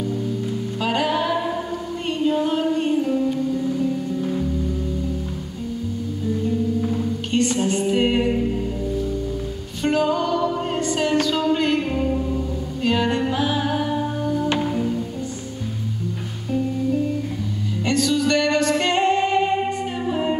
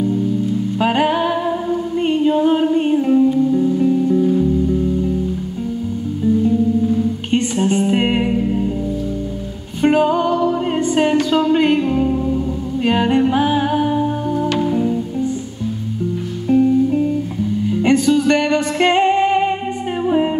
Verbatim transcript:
para un niño dormido. Quizás tenga flores en su ombligo y además en sus dedos que